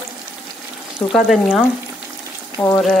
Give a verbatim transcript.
सूखा धनिया और